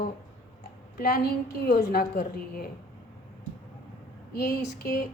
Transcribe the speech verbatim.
Planning की योजना कर रही है। ये इसके